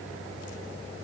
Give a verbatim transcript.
(no speech)